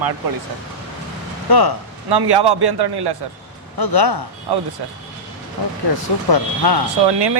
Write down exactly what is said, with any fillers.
ಮಾಡ್ಕೊಳ್ಳಿ ಸರ್. ಹಾಂ, ನಮ್ಗೆ ಯಾವ ಅಭ್ಯಂತರನೂ ಇಲ್ಲ ಸರ್. ಹೌದಾ? ಹೌದು ಸರ್. Okay, super. ಹಾಂ, ಸೊ ನಿಮಗೆ